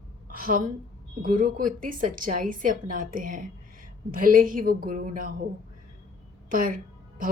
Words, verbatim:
हम गुरु को इतनी सच्चाई से अपनाते हैं, भले ही वो गुरु ना हो, पर